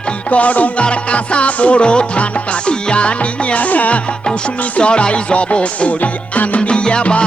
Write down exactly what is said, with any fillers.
কি করঙ্গার কাঁচা বড় ধান কাটিয়া নিয়া কুসুমি চড়াই জব করি আন্দিয়া বা